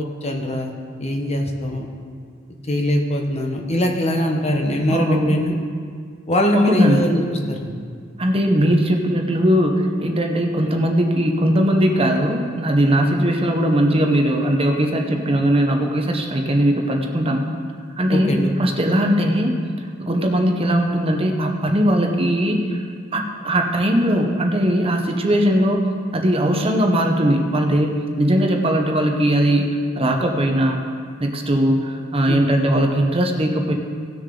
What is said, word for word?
వచ్చానురా ఏం చేస్తాం? చేయలేకపోతున్నాను. ఇలాగ ఇలాగ అంటారండి. విన్నారండి ఎప్పుడైనా? వాళ్ళని మీరు ఏ అవునండి. విధంగా చూస్తారు? అంటే మీరు చెప్పినట్లు ఏంటంటే కొంతమందికి కొంతమందికి కాదు. అది నా సిట్యుయేషన్‌లో కూడా మంచిగా మీరు అంటే ఒకేసారి చెప్పినా గాని నాకు ఒకేసారి స్ట్రైక్ అయింది మీతో పంచుకుంటాను. అంటే ఓకే అండి. ఫస్ట్ ఎలా అంటే కొంతమందికి ఎలా ఉంటుందంటే ఆ పని వాళ్ళకి ఆహ్, ఆ టైంలో అంటే ఆ సిట్యుయేషన్‌లో అది అవసరంగా మారుతుంది. అంటే నిజంగా చెప్పాలంటే వాళ్ళకి అది రాకపోయినా నెక్స్టు ఆహ్, ఏంటంటే వాళ్ళకి ఇంట్రెస్ట్ లేకపోయి